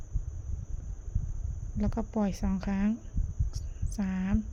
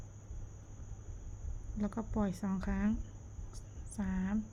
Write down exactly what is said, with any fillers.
แล้วก็ปล่อยสองครั้งสาม